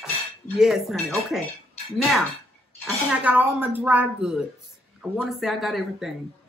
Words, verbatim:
Yes, honey. Okay. Now, I think I got all my dry goods. I want to say I got everything.